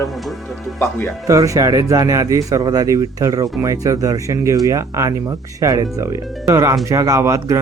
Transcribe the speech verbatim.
पाहूया. तर शाळेत जाण्याआधी सर्वात आधी विठ्ठल रखुमाईचं दर्शन घेऊया आणि मग शाळेत जाऊया. तर आमच्या गावात